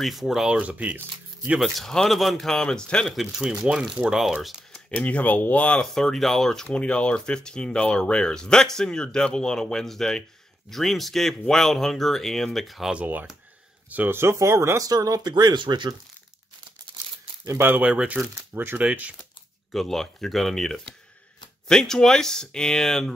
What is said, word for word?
four dollars a piece. You have a ton of uncommons, technically between one and four dollars, and you have a lot of thirty dollar, twenty dollar, fifteen dollar rares. Vexen, your Devil on a Wednesday, Dreamscape, Wild Hunger, and the Kozilek. So, so far, we're not starting off the greatest, Richard. And by the way, Richard, Richard H., good luck. You're going to need it. Think twice, and